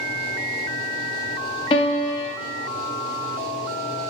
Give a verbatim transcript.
(no speech)